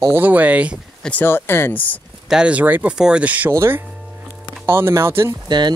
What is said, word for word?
all the way until it ends. That is right before the shoulder on the mountain. Then